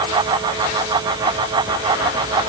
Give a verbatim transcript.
(no speech)